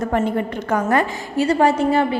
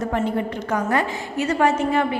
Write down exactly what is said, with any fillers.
பண்ணிக்கிட்டு இருக்காங்க. இது பார்த்திங்க அப்படி